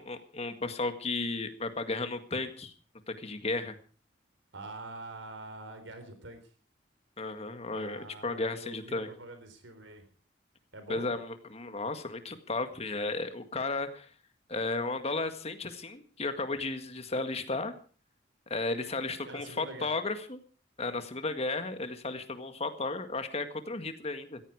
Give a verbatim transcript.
Um, um pessoal que vai pra guerra no tanque, no tanque de guerra. Ah, Guerra de Tanque. Aham, ó, é tipo uma guerra Ah, assim eu de vi tanque. propaganda desse filme aí. É Pois é, bom? mu- nossa, muito top. É, é, o cara é um adolescente assim, que acabou de, de se alistar. É, ele se alistou É na como Segunda Guerra. fotógrafo, é, na Segunda Guerra. Ele se alistou como fotógrafo. Eu acho que é contra o Hitler ainda.